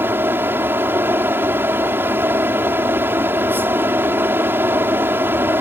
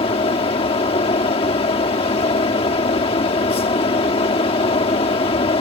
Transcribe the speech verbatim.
(no speech)